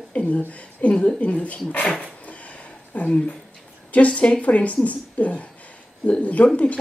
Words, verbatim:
in the, in the, in the future. Um, just take, for instance, the, the, the Lund Declaration.